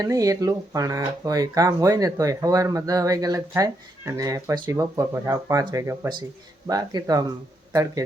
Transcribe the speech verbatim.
નહીં એટલું, પણ તોય કામ હોય ને તોય સવારમાં દસ વાગ્યા લગ થાય અને પછી બપોર પછી પાંચ વાગ્યા પછી, બાકી તો આમ તડકે